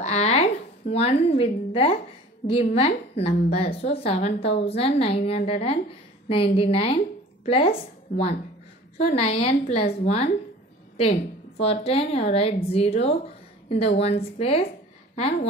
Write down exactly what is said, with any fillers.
Add one with the given number. So seven thousand nine hundred ninety-nine plus one. So nine plus one, ten. For ten you write zero in the ones place and